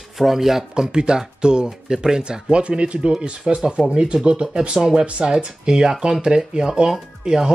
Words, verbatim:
from your computer to the printer. What we need to do is, first of all, we need to go to Epson website in your country, your own, your home